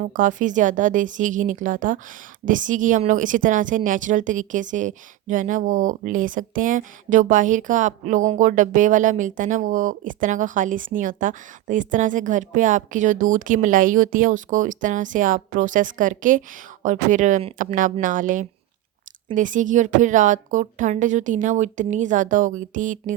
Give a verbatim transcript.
काफ़ी ज़्यादा देसी घी निकला था। देसी घी हम लोग इसी तरह से नेचुरल तरीके से जो है ना वो ले सकते हैं। जो बाहर का आप लोगों को डब्बे वाला मिलता है ना, वो इस तरह का खालिस नहीं होता। तो इस तरह से घर पे आपकी जो दूध की मलाई होती है उसको इस तरह से आप प्रोसेस करके और फिर अपना बना लें देसी घी। और फिर रात को ठंड जो थी ना वो इतनी ज़्यादा हो गई थी, इतनी